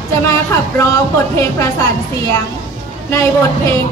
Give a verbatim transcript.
จะมาขับร้องบทเพลงประสานเสียงในบทเพลง